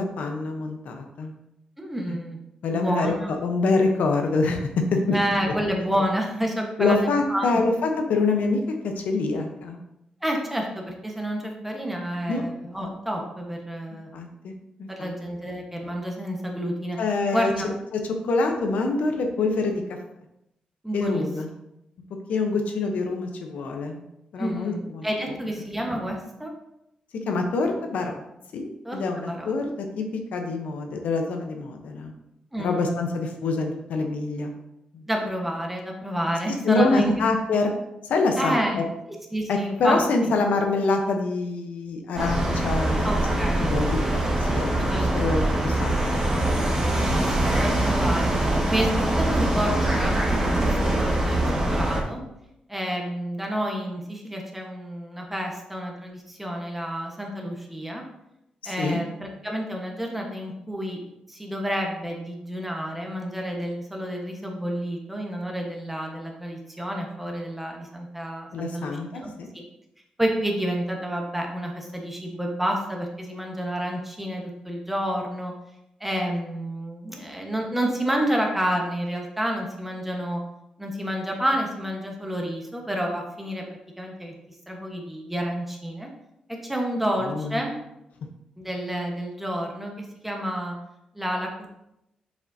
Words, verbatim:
La panna montata. Mh, Quella me la buona. rico un bel ricordo. Eh, quella è buona, c'è L'ho quella del fatta l'ho pan fatta per una mia amica che è celiaca. Eh certo, perché se non c'è farina è No. o top per Infatti, per la infatti. gente che mangia senza glutine. C'è c'è Guarda c'è cioccolato, mandorle, polvere di caffè e rum. Buonissi Un pochino un goccino di rum ci vuole, però Mh-mh. molto, Hai molto detto che buona. si chiama questa? Si chiama torta Barazzi ed è Torta una Bara torta tipica di Mode della zona di Modena, però Mh. abbastanza diffusa in tutta l'Emilia. Mh. Da provare, da provare. Sì, sembra Sono una anche Sacher. Sai la Eh, Sacher? sì, sì, sì, Ecco, però infatti. senza la marmellata di arancia Okay. Sì, certo. Solo sì. Da provare. Mi hai scordato di Corsica, a proposito del cioccolato, ehm, da noi in Sicilia c'è una festa, una tradizione, la Santa Lucia, Sì. ehm, praticamente è una giornata in cui si dovrebbe digiunare, mangiare del solo del riso bollito in onore della della tradizione, a favore della di Santa Della Santa Lucia, santa, no sì. sì. Poi qui è diventata, vabbè, una festa di cibo e basta, perché si mangiano arancine tutto il giorno, ehm, e non non si mangia la carne in realtà, non si mangiano non si mangia pane, si mangia solo riso, però va a finire praticamente che ti strafoghi di di arancine e c'è un Buono. dolce del del giorno che si chiama la la cru